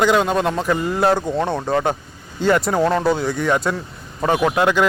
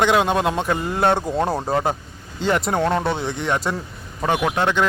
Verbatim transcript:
കൊട്ടാരക്കര വന്നപ്പോൾ നമുക്ക് എല്ലാവർക്കും ഓണമുണ്ട് കേട്ടോ. ഈ അച്ഛന് ഓണം ഉണ്ടോ എന്ന് ചോദിക്കും. ഈ അച്ഛൻ ഇവിടെ കൊട്ടാരക്കര